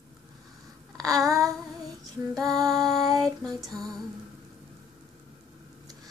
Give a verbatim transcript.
I can bite my tongue.